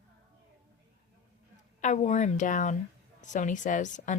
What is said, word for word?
I wore him down, Sony says,